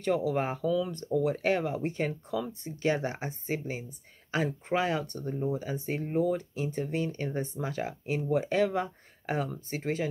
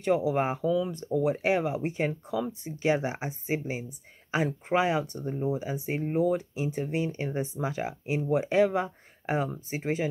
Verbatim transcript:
of our homes or whatever, we can come together as siblings and cry out to the Lord and say, Lord, intervene in this matter, in whatever um, situation